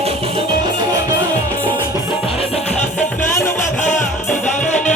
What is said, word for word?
(no speech)